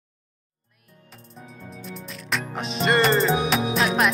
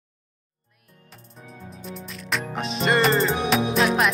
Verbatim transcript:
Achei!